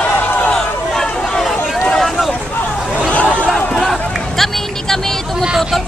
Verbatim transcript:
Kami hindi kami tumututol.